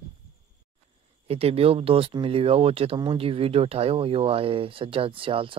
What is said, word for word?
इतने ॿियो बि दोस्त मिली वियो, उहो चए थो मुंहिंजी वीडियो ठाहियो, इहो आहे सज्जाद सियाल साहब।